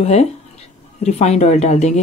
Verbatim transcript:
जो है refined oil डाल देंगे।